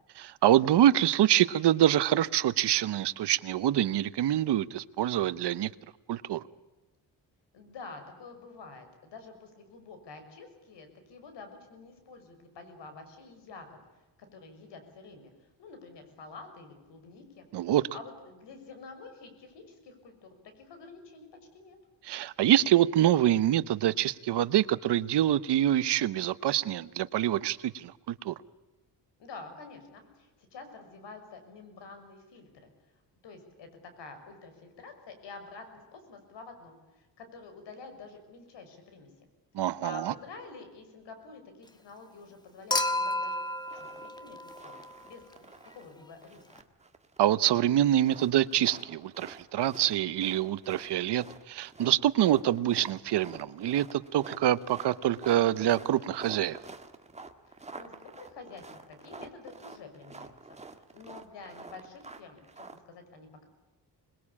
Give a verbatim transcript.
А вот бывают ли случаи, когда даже хорошо очищенные источные воды не рекомендуют использовать для некоторых культур? Да, такое бывает. Даже после глубокой очистки такие воды обычно не используют для полива овощей и ягод, которые едят сырыми. Ну, например, салаты или клубники. Ну вот А как. вот для зерновых и технических культур таких ограничений почти нет. А есть ли вот новые методы очистки воды, которые делают ее еще безопаснее для полива чувствительных культур? Да, конечно. Сейчас развиваются мембранные фильтры. То есть это такая ультрафильтрация и обратный осмос два в одном, которые удаляют даже мельчайшие примеси. А в Ага. Израиле и Сингапуре такие технологии уже позволяют поливать даже чувствительные растения без какого-либо риска. А вот современные методы очистки, ультрафильтрации или ультрафиолет, доступны вот обычным фермерам? Или это только пока только для крупных хозяев? Ну, в крупных хозяйствах такие методы уже применяются, но для небольших ферм, честно сказать, они пока